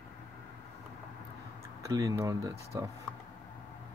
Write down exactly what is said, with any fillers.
clean all that stuff.